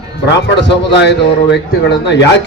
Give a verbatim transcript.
ಬ್ರಾಹ್ಮಣ ಸಮುದಾಯದವರು ವ್ಯಕ್ತಿಗಳನ್ನ ಯಾಕೆ